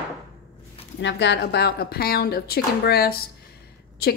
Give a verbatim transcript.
And I've got about a pound of chicken breast.